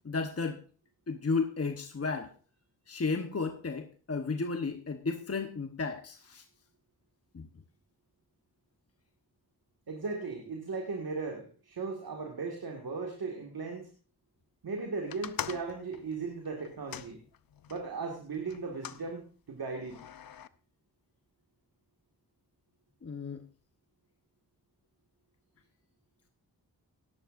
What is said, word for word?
That's the dual-edged sword. Shame could take a visually a different impacts. Exactly, it's like a mirror, shows our best and worst implants. Maybe the real challenge isn't the technology, but us building the wisdom to guide it. Mm,